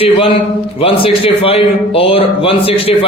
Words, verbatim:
one, one sixty five और one sixty five